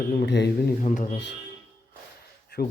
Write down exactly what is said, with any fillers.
ਮਠਿਆਈ ਵੀ ਨਹੀਂ ਖਾਂਦਾ ਦੱਸ।